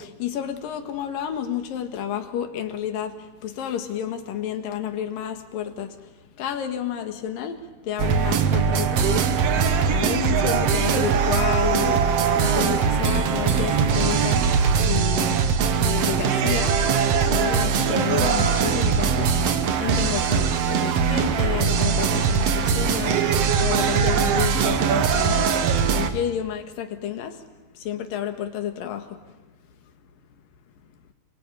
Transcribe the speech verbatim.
Y sobre todo, como hablábamos mucho del trabajo, en realidad, pues todos los idiomas también te van a abrir más puertas. Cada idioma adicional te abre más puertas. Cualquier idioma extra que tengas siempre te abre puertas de trabajo.